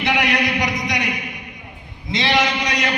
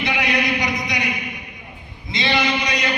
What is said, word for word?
ఇక్కడ ఏది పరిస్థితి అని నేను అనుకున్న